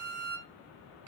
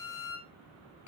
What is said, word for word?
(no speech)